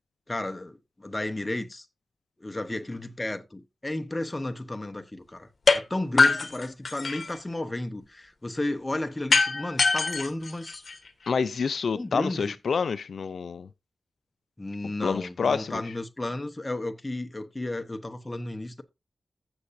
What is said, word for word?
Cara, da Emirates, eu já vi aquilo de perto. É impressionante o tamanho daquilo, cara. É tão grande que parece que tá, nem tá se movendo. Você olha aquilo ali, tipo, mano, está voando, mas Mas isso tão tá nos seus grande. planos? No... Ou planos Não, não tá próximos? nos meus planos. É, o é o que, é o que é, eu tava falando no início.